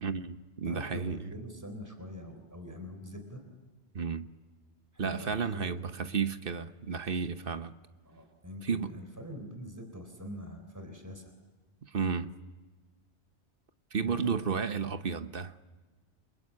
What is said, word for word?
إمم، ده عارف لو حقيقي. يدهنوا السمنة شوية أو أو يعملوه بزبدة. إمم. لأ فعلًا هيبقى خفيف كده، ده حقيقي فعلًا. اه في ب يمكن الفرق بين الزبدة والسمنة فرق شاسع. إمم. في برضه الرقاق الأبيض ده.